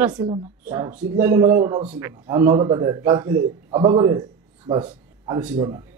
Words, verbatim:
ছিল না শীতলাইলে মেলা ওটা ছিল না আর নগদ টাকা কাজ দিলে আব্বা করে বাস আমি ছিল না